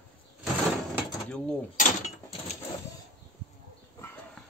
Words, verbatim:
делов.